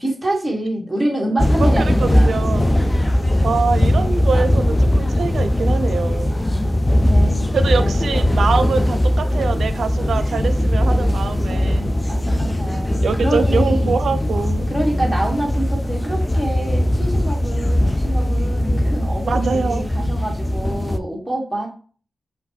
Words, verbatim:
비슷하지. 우리는 음악 하는 그랬거든요. 아, 이런 거에서는 조금 차이가 있긴 하네요. 그래도 역시 마음은 다 똑같아요. 내 가수가 잘 됐으면 하는 마음에 여기저기 홍보하고. 그러니까 나훈아 콘서트에 그렇게 수십억을 수십억을 그 맞아요. 가셔가지고 오빠 오빠